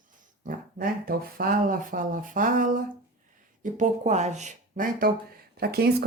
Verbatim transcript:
né? Então, fala, fala, fala e pouco age, né? Então, para quem escolheu